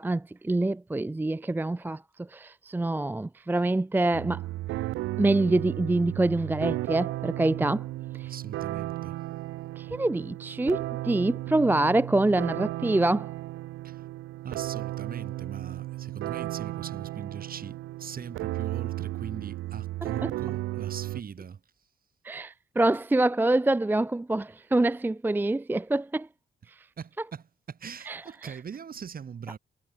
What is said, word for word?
Anzi, le poesie che abbiamo fatto sono veramente ma meglio di di di quelle di Ungaretti, eh, per carità. Assolutamente. Che ne dici di provare con la narrativa? Assolutamente, ma secondo me insieme possiamo spingerci sempre più oltre, quindi accolgo la sfida. Prossima cosa, dobbiamo comporre una sinfonia insieme. Ok, vediamo se siamo bravi.